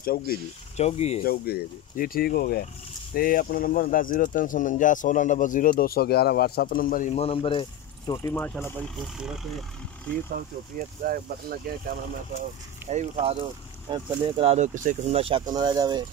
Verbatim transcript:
चौगी जी चौगी है चौगी है जी जी ठीक हो गया। तो अपना नंबर दस जीरो तीन सौ उनंजा सोलह डबल जीरो दो सौ ग्यारह व्हाट्सअप नंबर ईमो नंबर है। छोटी माशाल्लाह बड़ी खूबसूरत है सीट सब छोटी है बटन लगे कैमरा में तो यही विखा दो तले करा दो किसी किस्म का शक ना रह जाए।